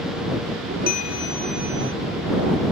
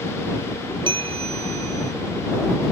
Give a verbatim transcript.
(no speech)